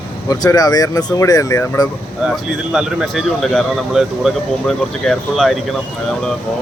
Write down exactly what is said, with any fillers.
കുറച്ചൊരു അവയർനെസ്സും കൂടെ അല്ലേ നമ്മുടെ ആക്ച്വലി ഇതിൽ നല്ലൊരു മെസ്സേജും ഉണ്ട്. കാരണം നമ്മൾ ടൂറൊക്കെ പോകുമ്പോഴും കുറച്ച് കെയർഫുൾ ആയിരിക്കണം. നമ്മൾ